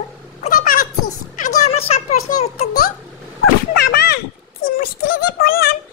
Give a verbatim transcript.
কোথায় পালাচ্ছিস? আগে আমার সব প্রশ্নের উত্তর দে। উফ বাবা, কি মুশকিলে যে পড়লাম।